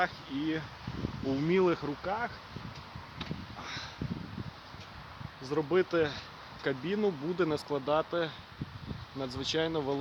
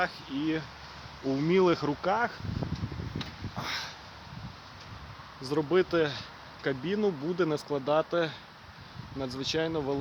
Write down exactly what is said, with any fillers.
і у вмілих руках зробити кабіну буде не складати надзвичайно велику.